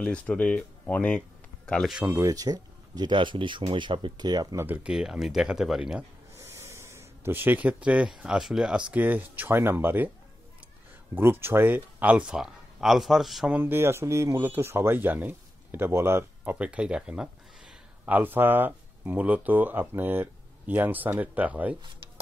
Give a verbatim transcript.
স্টোরে অনেক কালেকশন রয়েছে যেটা আসলে সময় সাপেক্ষে আপনাদেরকে আমি দেখাতে পারি না। তো সেই ক্ষেত্রে আসলে আজকে ছয় নম্বরে গ্রুপ ছয়ে আলফা আলফার সম্বন্ধে আসলে মূলত সবাই জানে, এটা বলার অপেক্ষাই রাখে না। আলফা মূলত আপনার ইয়াংসানেরটা হয়